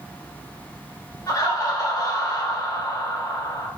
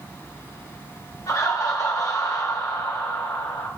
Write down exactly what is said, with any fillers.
(no speech)